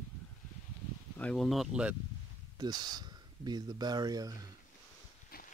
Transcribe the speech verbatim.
I will not let this be the barrier